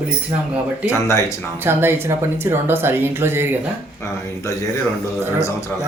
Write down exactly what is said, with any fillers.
ఇచ్చినాం కాబట్టి చందా ఇచ్చినాం చందా ఇచ్చినప్పటి నుంచి రెండోసారి ఇంట్లో చేరి కదా ఇంట్లో చేరి రెండు రెండు సంవత్సరాలు